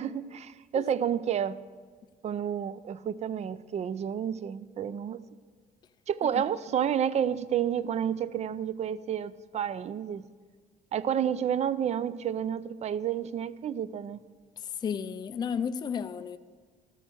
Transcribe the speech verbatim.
Eu sei como que é. Quando eu fui também, fiquei, gente, falei, nossa. Tipo, é um sonho, né, que a gente tem de quando a gente é criança de conhecer outros países. Aí quando a gente vê no avião e chegando em outro país, a gente nem acredita, né? Sim, não, é muito surreal, né?